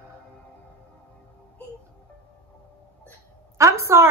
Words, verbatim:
I'm sorry.